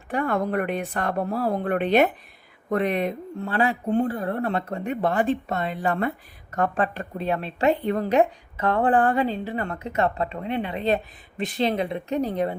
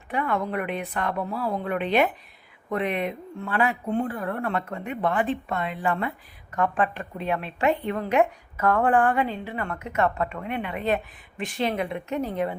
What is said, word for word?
அவங்களுடைய சாபமோ அவங்களுடைய ஒரு மன குமுறலோ நமக்கு வந்து பாதிப்பா இல்லாமல் காப்பாற்றக்கூடிய அமைப்பை இவங்க காவலாக நின்று நமக்கு காப்பாற்றுவாங்க. நிறைய விஷயங்கள் இருக்குது. நீங்கள் வந்து